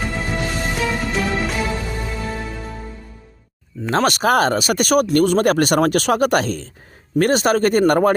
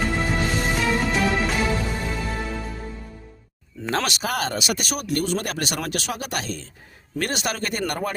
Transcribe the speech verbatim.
नमस्कार, सत्यशोध न्यूजमध्ये आपले सर्वांचे स्वागत आहे। मिरज तालुक्यातील नरवाड